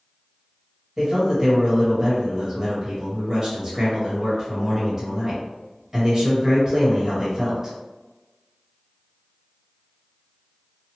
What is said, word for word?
They felt that they were a little better than those meadow people who rushed and scrambled and worked from morning until night, and they showed very plainly how they felt.